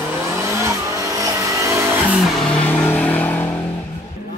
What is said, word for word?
(no speech)